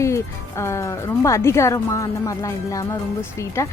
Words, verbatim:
ரொம்ப அதிகாரமாக அந்த மாதிரிலாம் இல்லாமல் ரொம்ப ஸ்வீட்டாக